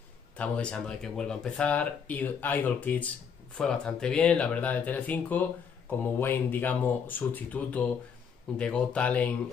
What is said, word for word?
estamos deseando de que vuelva a empezar. Idol Kids fue bastante bien, la verdad, de Telecinco, como buen, digamos, sustituto de Got Talent